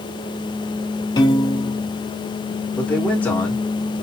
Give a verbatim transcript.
But they went on.